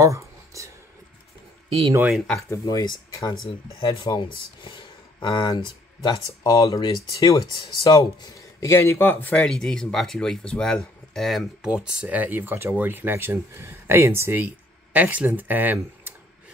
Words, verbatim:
E nine active noise cancelling headphones, and that's all there is to it. So again, you've got fairly decent battery life as well, um, but uh, you've got your wired connection, A N C, excellent um,